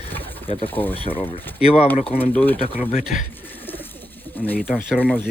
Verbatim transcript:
Я такого все роблю. І вам рекомендую так робити. І там все одно